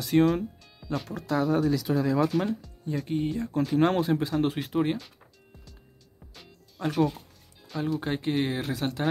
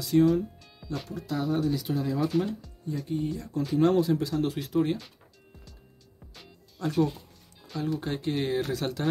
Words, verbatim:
La portada de la historia de Batman, y aquí ya continuamos empezando su historia. Algo, algo que hay que resaltar